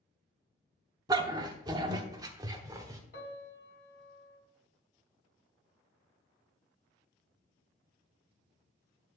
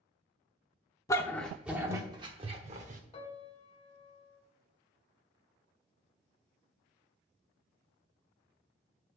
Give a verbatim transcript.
(no speech)